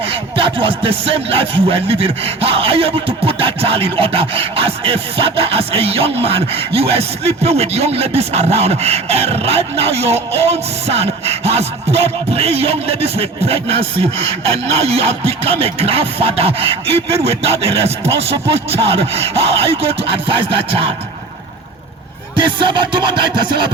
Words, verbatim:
That was the same life you were living. How are you able to put that child in order? As a father, as a young man, you were sleeping with young ladies around, and right now your own son has brought three young ladies with pregnancy, and now you have become a grandfather even without a responsible child. How are you going to advise that child?